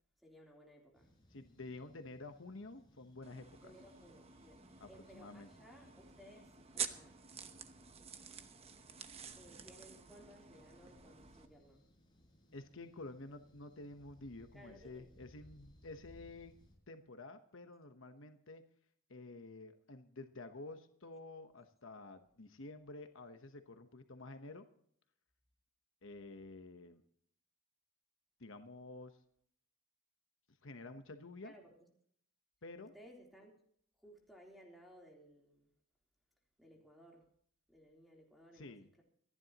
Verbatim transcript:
Sería una buena época. Si de, digamos, de enero a junio son buenas De épocas, enero a junio, bien. Eh, pero aproximadamente. allá ustedes, o sea, eh, tienen cuándo es verano y cuándo es invierno. Es que en Colombia no, no tenemos dividido como Claro, no ese, tienen. ese, ese temporada, pero normalmente eh, en- desde agosto hasta diciembre, a veces se corre un poquito más enero. eh, digamos, genera mucha lluvia, Claro, porque us- pero ustedes están justo ahí al lado del, del Ecuador, de la línea del Ecuador, entonces, sí, claro.